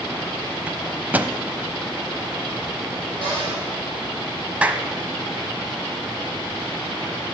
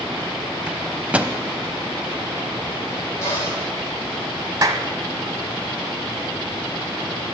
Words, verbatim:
(no speech)